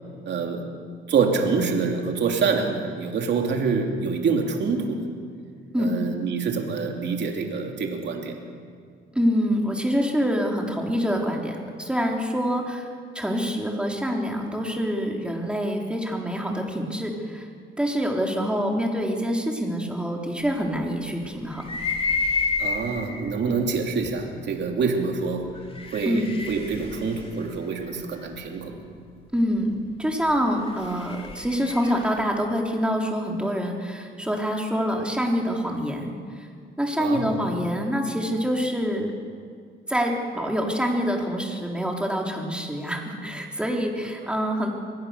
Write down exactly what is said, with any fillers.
呃，做诚实的人和做善良的人，有的时候他是有一定的冲突的。嗯。呃，你是怎么理解这个这个观点的？嗯，我其实是很同意这个观点的。虽然说诚实和善良都是人类非常美好的品质，但是有的时候面对一件事情的时候，的确很难以去平衡。啊，你能不能解释一下这个为什么说会会有这种冲突，或者说为什么是很难平衡？嗯，就像呃，其实从小到大都会听到说很多人说他说了善意的谎言。那善意的谎哦，言，那其实就是在保有善意的同时，没有做到诚实呀。所以，嗯，很